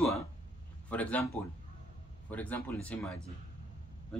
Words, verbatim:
For example, for example nisema aje?